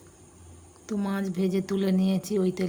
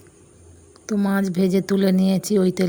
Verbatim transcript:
তো মাছ ভেজে তুলে নিয়েছি ওই তেল